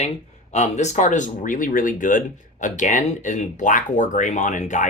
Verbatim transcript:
Um, this card is really, really good. Again, in Black War Greymon and Guy